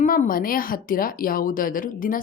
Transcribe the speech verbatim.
ನಿಮ್ಮ ಮನೆಯ ಹತ್ತಿರ ಯಾವುದಾದರೂ ದಿನ